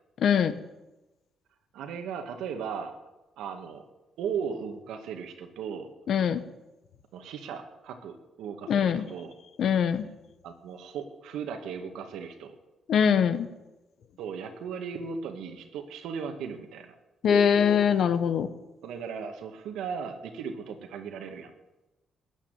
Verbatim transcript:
うん。あれが、例えば、あの、王を動かせる人と、うん。あの死者、核動かせる人うん。と、うん。あの、ほ負だけ動かせる人うん。と役割ごとに人、人で分けるみたいな。へえ、なるほど。だから、そう、負ができることって限られるやん。